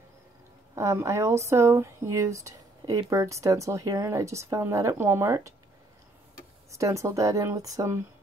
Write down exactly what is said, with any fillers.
Um, I also used a bird stencil here, and I just found that at Walmart. Stenciled that in with some